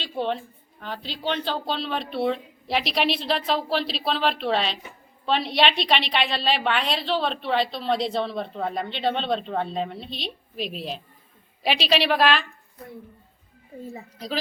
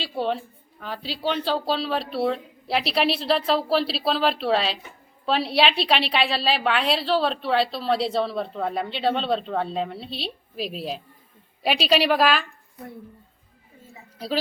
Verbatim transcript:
त्रिकोण त्रिकोण चौकोन वर्तुळ, या ठिकाणी सुद्धा चौकोन त्रिकोण वर्तुळ आहे, पण या ठिकाणी काय झालं आहे, बाहेर जो वर्तुळ आहे तो मध्ये जाऊन वर्तुळ आला, म्हणजे डबल वर्तुळ आलेला आहे, म्हणून ही वेगळी आहे. या ठिकाणी बघा इकडे